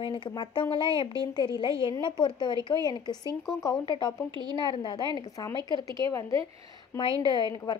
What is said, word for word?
எனக்கு மற்றவங்களாம் எப்படின்னு தெரியல, என்னை பொறுத்த வரைக்கும் எனக்கு சிங்க்கும் கவுண்டர் டாப்பும் க்ளீனாக இருந்தால் தான் எனக்கு சமைக்கிறதுக்கே வந்து மைண்டு எனக்கு ஒர்க்